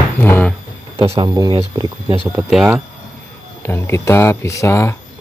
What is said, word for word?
Nah, kita sambung ya berikutnya sobat ya, dan kita bisa